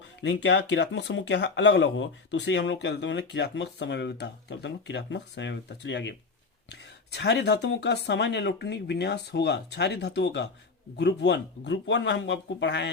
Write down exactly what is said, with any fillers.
लेकिन क्या क्रियात्मक समूह क्या है, अलग अलग हो, तो उसे हम लोग क्या बोलते हैं, क्रियात्मक समव्यवस्था, क्या बोलते हैं, क्रियात्मक समव्यवस्था। चलिए आगे, क्षारीय धातुओं का सामान्य इलेक्ट्रॉनिक विन्यास होगा, क्षारीय धातुओं का ग्रुप वन, ग्रुप वन में हम आपको पढ़ाए